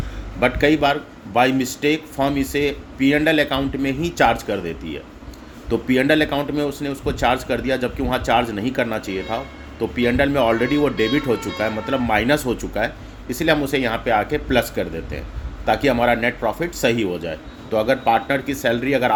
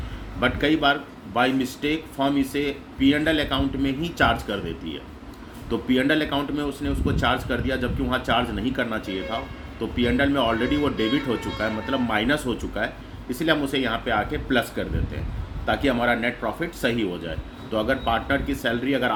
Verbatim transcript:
But कई बार by mistake firm इसे P and L account में ही चार्ज कर देती है। तो पी एंड एल अकाउंट में उसने उसको चार्ज कर दिया जबकि वहाँ चार्ज नहीं करना चाहिए था। तो पी एंड एल में ऑलरेडी वो डेबिट हो चुका है, मतलब माइनस हो चुका है, इसलिए हम उसे यहाँ पे आके प्लस कर देते हैं ताकि हमारा नेट प्रॉफिट सही हो जाए। तो अगर पार्टनर की सैलरी अगर